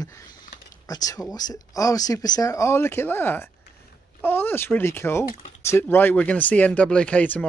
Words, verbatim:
What's it? Oh, Super Saiyan. Oh, look at that. Oh, that's really cool. So, right, we're going to see N double O K tomorrow.